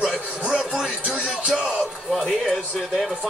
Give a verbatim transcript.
Right, referee, do your job. Well, he is. Uh, they have a